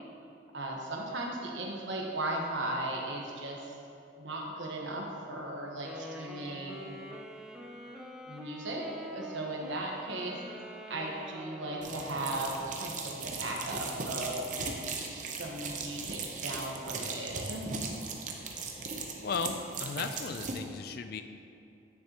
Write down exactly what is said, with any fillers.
Uh, sometimes the in-flight Wi-Fi is just not good enough for, like, streaming music, uh, so in that case, I do like to have kind of like a backup of some music downloaded. Well, uh, that's one of the things that should be